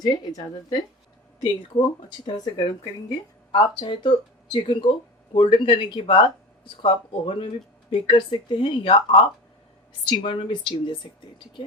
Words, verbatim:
इजाजत है। तेल को अच्छी तरह से गर्म करेंगे। आप चाहे तो चिकन को गोल्डन करने के बाद इसको आप ओवन में भी बेक कर सकते हैं या आप स्टीमर में भी स्टीम दे सकते हैं। ठीक है।